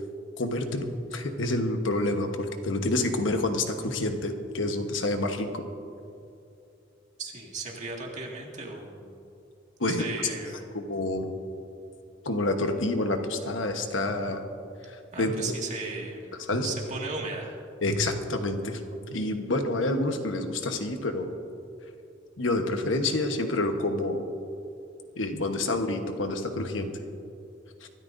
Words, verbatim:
comértelo. Es el problema, porque te lo tienes que comer cuando está crujiente, que es donde sabe más rico. Sí, se enfría rápidamente o Pues se... como, como la tortilla o la tostada está Ah, pues dentro sí, de se, la se salsa. pone húmeda. Exactamente. Y bueno, hay algunos que les gusta así, pero yo de preferencia siempre lo como eh, cuando está durito, cuando está crujiente.